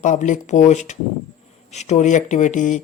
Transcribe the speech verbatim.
public post, story activity,